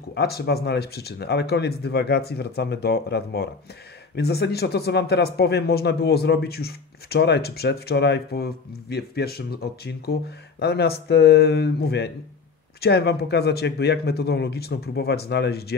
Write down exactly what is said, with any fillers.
a trzeba znaleźć przyczyny. Ale koniec dywagacji, wracamy do Radmora. Więc zasadniczo to, co Wam teraz powiem, można było zrobić już wczoraj czy przedwczoraj w pierwszym odcinku. Natomiast mówię, chciałem Wam pokazać, jakby jak metodą logiczną próbować znaleźć, gdzie